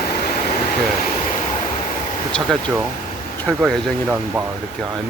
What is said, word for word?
이렇게 도착했죠. 철거 예정이란 막 이렇게